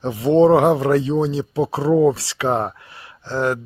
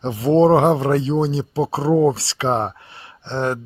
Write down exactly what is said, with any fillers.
ворога в районі Покровська.